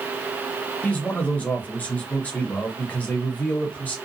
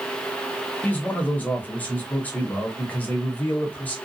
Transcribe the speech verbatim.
He's one of those authors whose books we love because they reveal a perspective